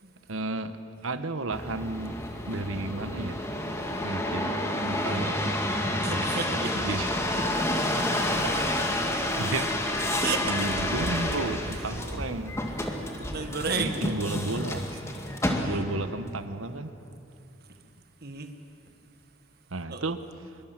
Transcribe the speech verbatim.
Eee, ada olahan dari mana ya, mungkin mungkin kayak dish mungkin bumbu, kentang goreng, Kentang goreng. bikin bola-bola, bola-bola kentang tau kan? Mhm. Nah Oh. itu